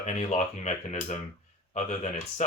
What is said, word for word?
any locking mechanism other than itself.